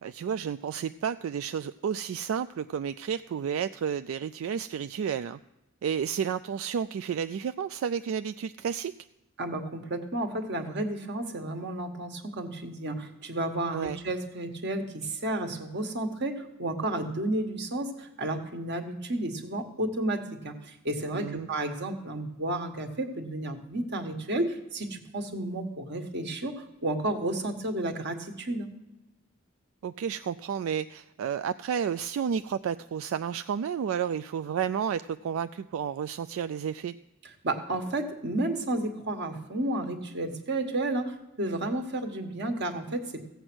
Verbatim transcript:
Bah, tu vois, je ne pensais pas que des choses aussi simples comme écrire pouvaient être euh, des rituels spirituels, hein. Et c'est l'intention qui fait la différence avec une habitude classique? Ah bah complètement, en fait, la vraie différence, c'est vraiment l'intention, comme tu dis, hein. Tu vas avoir un Ouais. rituel spirituel qui sert à se recentrer ou encore à donner du sens, alors qu'une habitude est souvent automatique, hein. Et c'est vrai que, Mhm. par exemple, hein, boire un café peut devenir vite un rituel si tu prends ce moment pour réfléchir ou encore ressentir de la gratitude, hein. Ok, je comprends, mais euh, après, euh, si on n'y croit pas trop, ça marche quand même ou alors il faut vraiment être convaincu pour en ressentir les effets? Bah, en fait, même sans y croire à fond, un rituel spirituel, hein, peut vraiment faire du bien car en fait, c'est